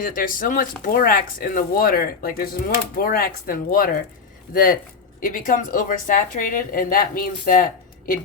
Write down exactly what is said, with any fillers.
that there's so much borax in the water, like there's more borax than water, that it becomes oversaturated, and that means that it